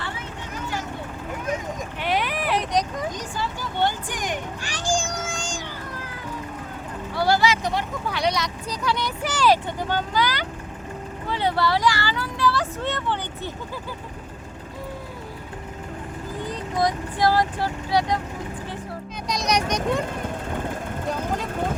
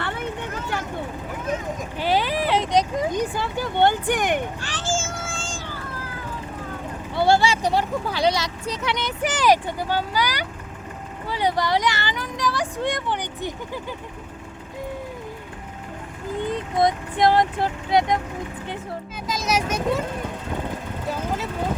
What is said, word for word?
আমি দেখে চাকু এই দেখো কি সব যে বলছে। ও বাবা তোমার খুব ভালো লাগছে এখানে এসে ছোট মাম্মা? বলো বাবলে আনন্দে আবার শুয়ে পড়েছি। কি করছে আমার ছোট্ট একটা পুচকে শোন। কাঁঠাল গাছ দেখুন জঙ্গলে মোট